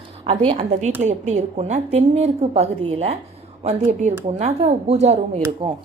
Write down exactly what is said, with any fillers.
அதே அந்த வீட்டில் எப்படி இருக்குன்னா தென்மேற்கு பகுதியில் வந்து எப்படி இருக்கும்னாக்கா பூஜா ரூம் இருக்கும்.